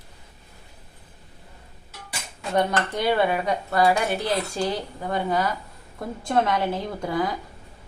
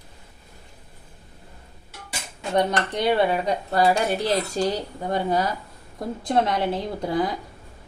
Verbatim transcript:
பாருமா கீழே வடை வடை ரெடி ஆயிடுச்சு. இதை பாருங்க, கொஞ்சமாக மேலே நெய் ஊற்றுறேன்.